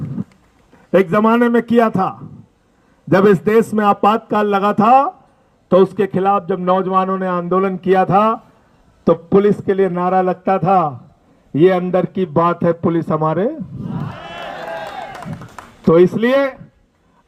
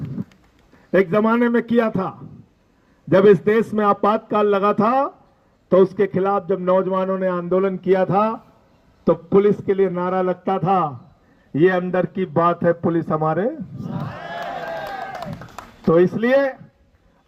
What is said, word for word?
एक जमाने में किया था, जब इस देश में आपातकाल लगा था तो उसके खिलाफ जब नौजवानों ने आंदोलन किया था तो पुलिस के लिए नारा लगता था, ये अंदर की बात है पुलिस हमारे। तो इसलिए